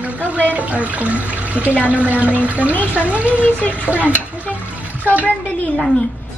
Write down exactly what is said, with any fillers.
gawin or kung may kailangan mo naman information, nare-research ko lang siya kasi sobrang dali lang eh.